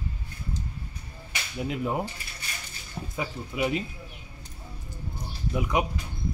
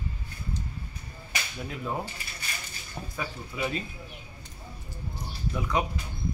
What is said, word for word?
ده النبل اهو، استكشف بالطريقه دي. ده الكب